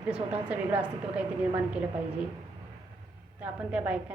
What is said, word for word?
ते स्वतःचं वेगळं अस्तित्व काहीतरी निर्माण केलं पाहिजे. तर आपण त्या बायका